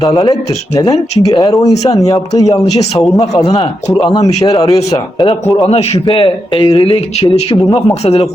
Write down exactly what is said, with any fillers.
dalalettir. Neden? Çünkü eğer o insan yaptığı yanlışı savunmak adına Kur'an'dan bir şeyler arıyorsa ya da Kur'an'a şüphe, eğrilik, çelişki bulmak maksadıyla